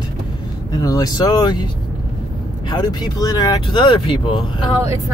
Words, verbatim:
And I'm like, so, you, how do people interact with other people? Oh, it's not.